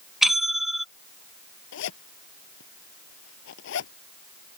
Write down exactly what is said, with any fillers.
(no speech)